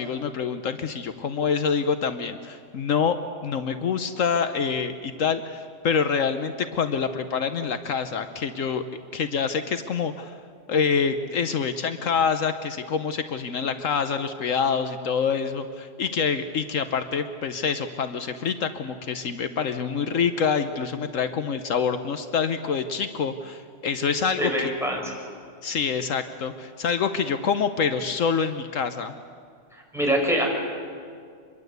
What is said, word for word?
amigos me preguntan que si yo como eso, digo también, no, no me gusta eh, y tal, pero realmente cuando la preparan en la casa, que yo, que ya sé que es como eh, eso hecha en casa, que sé cómo se cocina en la casa, los cuidados y todo eso, y que, y que aparte, pues eso, cuando se frita como que sí me parece muy rica, incluso me trae como el sabor nostálgico de chico, eso es algo de la que... infancia. Sí, exacto, es algo que yo como, pero solo en mi casa. Mira que